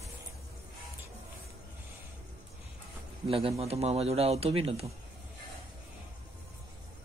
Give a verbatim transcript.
લગનમાં તો મામા જોડે આવતો બી નતો.